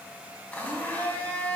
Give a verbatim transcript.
(no speech)